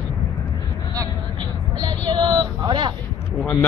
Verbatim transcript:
Hola, Diego. Ahora.